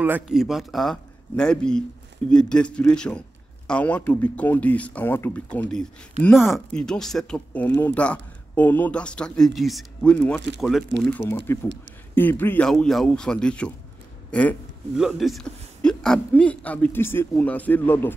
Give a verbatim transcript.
like about her, maybe the desperation. I want to become this. I want to become this. Now you don't set up another another strategies when you want to collect money from our people. He bring Yahoo Yahoo Foundation. Eh? This I me I be say una say lot of